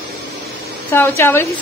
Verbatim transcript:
चावल की